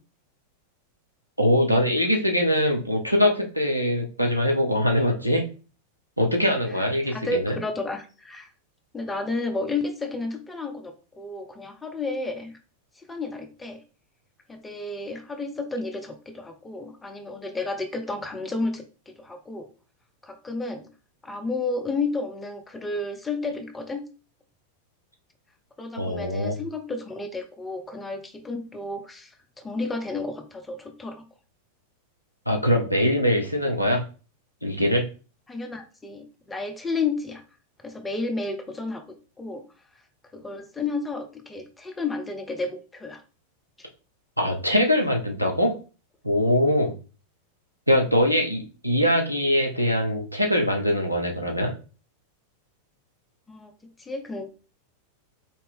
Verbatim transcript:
어, 나는 일기 쓰기는 뭐 초등학생 때까지만 해보고 안 해봤지? 어떻게 하는 거야, 일기 다들 쓰기는? 그러더라. 근데 나는 뭐 일기 쓰기는 특별한 건 없고 그냥 하루에 시간이 날 때 그냥 내 하루 있었던 일을 적기도 하고 아니면 오늘 내가 느꼈던 감정을 적기도 하고 가끔은 아무 의미도 없는 글을 쓸 때도 있거든. 그러다 보면은 어, 생각도 정리되고 그날 기분도 정리가 되는 것 같아서 좋더라고. 아, 그럼 매일매일 쓰는 거야? 일기를? 당연하지. 나의 챌린지야. 그래서 매일매일 도전하고 있고 그걸 쓰면서 이렇게 책을 만드는 게 내 목표야. 아, 책을 만든다고? 오, 그냥 너의 이, 이야기에 대한 책을 만드는 거네, 그러면? 어, 그치? 근